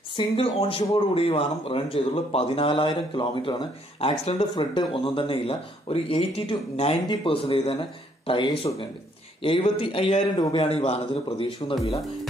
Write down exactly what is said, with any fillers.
Single ഓൺഷിപ്പോട് കൂടി വാഹനം run ചെയ്തിട്ടുള്ള പതിനാലായിരം കിലോമീറ്റർ ആണ്. ആക്സിഡന്റ് ഫ്ലഡ് ഒന്നും തന്നെ ഇല്ല. ഒരു എയ്റ്റി ടു നയൻറ്റി പെർസെന്റേജ് തന്നെ ടയേഴ്സ് ഒക്കെ ഉണ്ട്. എഴുപത്തി അയ്യായിരം രൂപയാണ് ഈ വാഹനത്തിന് പ്രതീക്ഷിക്കുന്ന വില.